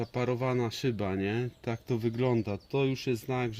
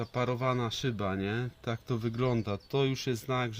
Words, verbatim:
Zaparowana szyba, nie? Tak to wygląda. To już jest znak,